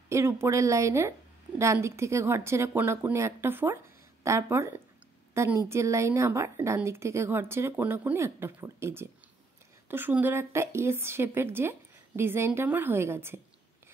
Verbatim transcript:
এর উপরের লাইনের ডান দিক থেকে ঘর ছেড়ে কোনাকুনি একটা ফোর, তারপর তার নিচের লাইনে আবার ডান দিক থেকে ঘর ছেড়ে কোনাকুনি একটা ফোর। এই যে তো সুন্দর একটা এস শেপের যে ডিজাইনটা আমার হয়ে গেছে।